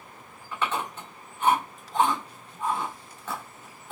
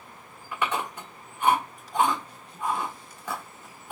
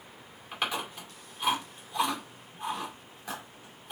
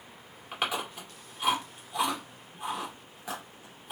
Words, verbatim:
(no speech)